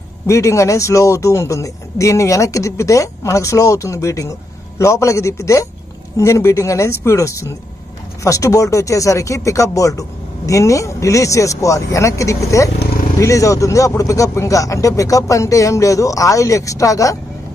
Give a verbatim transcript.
Beating అనేది slow అవుతూ ఉంటుంది. దీన్ని వెనక్కి తిప్పితే మనకు స్లో అవుతుంది బీటింగ్, లోపలికి తిప్పితే ఇంజిన్ బీటింగ్ అనేది స్పీడ్ వస్తుంది. ఫస్ట్ బోల్ట్ వచ్చేసరికి పికప్ బోల్ట్, దీన్ని రిలీజ్ చేసుకోవాలి. వెనక్కి తిప్పితే రిలీజ్ అవుతుంది, అప్పుడు పికప్ ఇంకా అంటే పికప్ అంటే ఏం లేదు, ఆయిల్ ఎక్స్ట్రాగా